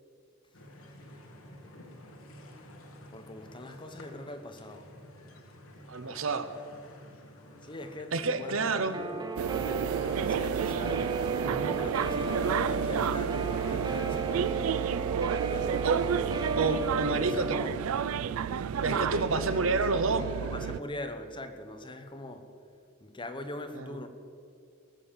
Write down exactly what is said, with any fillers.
Por cómo están las cosas, yo creo que al pasado. Al pasado. Sí, es que... Es que, claro. Oh, marico, tú. Es que tu papá se murieron los dos. Mi papá se murieron, exacto. Entonces es como, ¿qué hago yo en el futuro?